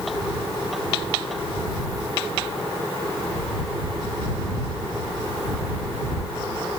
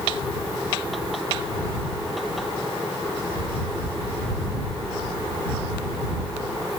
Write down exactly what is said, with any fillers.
(no speech)